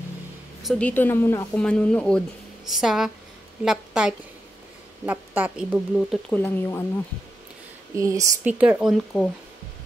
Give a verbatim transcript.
So, dito na muna ako manunood sa laptop. Laptop, ibo-bluetooth ko lang yung ano, i-speaker on ko